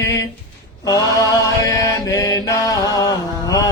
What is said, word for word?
I am in